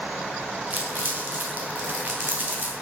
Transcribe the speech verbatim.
(no speech)